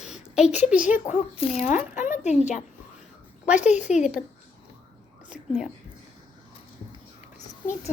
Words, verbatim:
Ekşi bir şey kokmuyor ama deneyeceğim. Başta siz yapın. Sıkmıyor. Sıkmıyor.